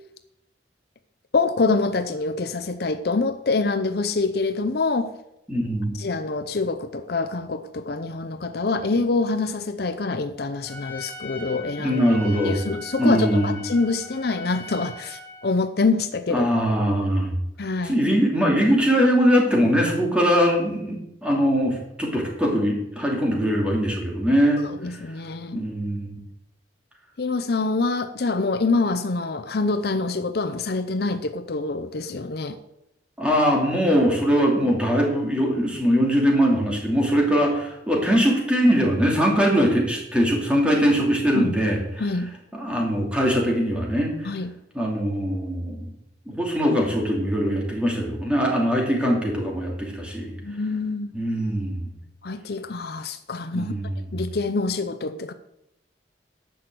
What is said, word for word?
を子どもたちに受けさせたいと思って選んでほしいけれども、うん。アジアの中国とか韓国とか日本の方は英語を話させたいからインターナショナルスクールを選んでなるほるっていう、その、ど。そうこはちょっとマッチん。ングしてないなとは思ってましたけど。ああ、はい。入り、まあ、入り口は英語であってもね、そこから、あの、ちょっと深く入り込んでくれればいいんでしょうけどね。そうですうね。ん。ヒロさんは、じゃあもう今はその半導体のお仕事はもうされてないってことですよね。ああ、もう、それはもうだいぶよ、そのよんじゅうねんまえの話で、もうそれから、まあ転職っていう意味ではね、さんかいぐらい転転職、さんかい転職してるんで、はい。あの、会社的にはね、はい。あの、その他の仕事にもいろいろやってきましたけどもね、ああの、アイティー 関係とかもやってきたし、うーん。うん、アイティー か、ああ、そっか、あうの、本当にん。理系のお仕事ってか